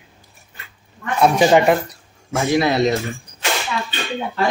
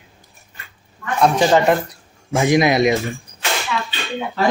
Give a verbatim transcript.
आमच्या ताटात भाजी नाही आली अजून.